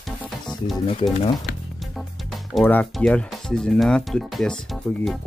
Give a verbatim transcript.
ꯁꯤꯖꯤꯅ ꯀꯩꯅꯣ ꯑꯣꯔꯥ ꯀꯤꯌꯔ ꯁꯤꯖꯤꯅ ꯇꯨꯠꯄꯦꯁ ꯑꯩꯈꯣꯏꯒꯤ